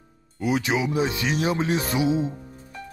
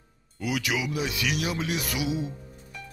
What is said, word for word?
У темно-синем лесу